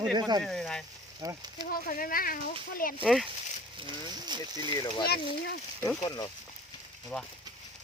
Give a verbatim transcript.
เด็กคนนี้อะไรเฉพาะคนไม่มาเขาเขาเรียนเออเรียนซีรีส์เหรอวะเรียนนี้เหรอเรียนก้นเหรอหรือวะ